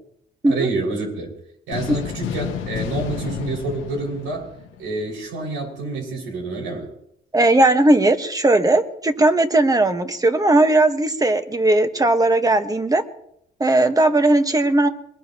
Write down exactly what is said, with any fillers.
Araya giriyorum, özür dilerim. Yani sana küçükken e, ne olmak istiyorsun diye sorduklarında e, şu an yaptığın mesleği söylüyordun, öyle mi? Ee, yani hayır, şöyle, küçükken veteriner olmak istiyordum ama biraz lise gibi çağlara geldiğimde e, daha böyle hani çevirmen